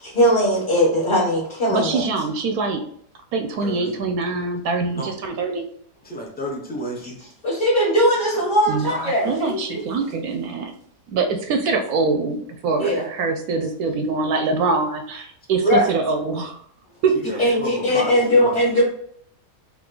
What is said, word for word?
killing it, honey, killing Well, she's it. young. She's like, I think twenty-eight, twenty-nine, thirty, oh. just turned thirty. She's like thirty-two, ain't she? But she's been doing this a long time. I feel like she's younger than that. But it's considered old for yeah. her still to still be going like LeBron. It's right. considered old. and, and, and, and, do, and do,